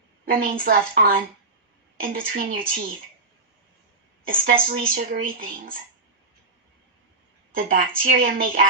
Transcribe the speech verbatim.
remains left on, in between your teeth, especially sugary things. The bacteria make